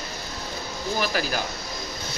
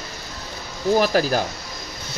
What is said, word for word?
大当たりだ。